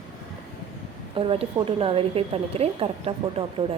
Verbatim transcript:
ஒரு வாட்டி ஃபோட்டோ நான் வெரிஃபை பண்ணிக்கிறேன். கரெக்டாக ஃபோட்டோ அப்லோட்